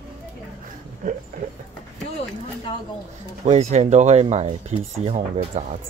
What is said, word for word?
悠悠以后应该会跟我们说。我以前都会买 P C Home 的杂志，